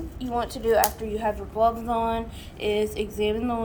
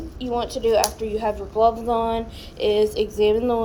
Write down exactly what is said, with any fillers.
you want to do after you have your gloves on is examine the